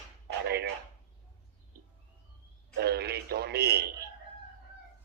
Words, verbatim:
อะไรนะเออเลขตัวนี้